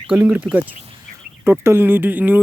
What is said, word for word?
कलिंगड पिकाची total new new